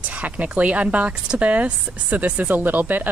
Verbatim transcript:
technically unboxed this, so this is a little bit